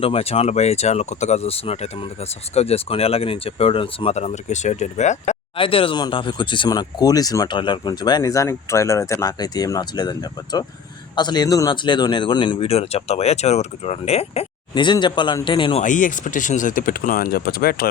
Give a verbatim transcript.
మా channel by channel కొత్తగా చూస్తున్నట్టయితే ముందుగా సబ్స్క్రైబ్ చేసుకోండి. అలాగే నేను చెప్పే వీడియోస్ మాత్రం అందరికీ షేర్ చేయండి బై. అయితే ఈరోజు మన టాపిక్ వచ్చేసి మన కూలీ సినిమా ట్రైలర్ గురించి బై. నిజానికి ట్రైలర్ అయితే నాకైతే ఏం నచ్చలేదని చెప్పొచ్చు. అసలు ఎందుకు నచ్చలేదు అనేది కూడా నేను వీడియోలో చెప్తా భయ్యా, చివరి వరకు చూడండి. నిజం చెప్పాలంటే నేను హై ఎక్స్పెక్టేషన్స్ అయితే పెట్టుకున్నాను అని చెప్పొచ్చు బై.